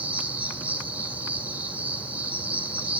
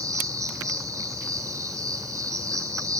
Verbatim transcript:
(no speech)